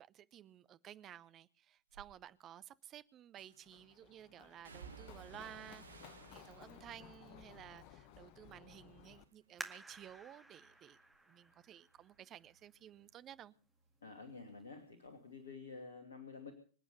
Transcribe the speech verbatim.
Bạn sẽ tìm ở kênh nào này, xong rồi bạn có sắp xếp bày trí, ví dụ như là, kiểu là, đầu tư vào loa, hệ thống âm thanh hay là đầu tư màn hình hay những cái máy chiếu để để mình có thể có một cái trải nghiệm xem phim tốt nhất không? À, ở nhà mình á thì có một cái ti vi, a, năm mươi lăm inch.